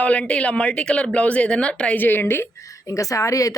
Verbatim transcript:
కావాలంటే ఇలా multi colour blouse ఏదైనా ట్రై చేయండి. ఇంకా శారీ అయితే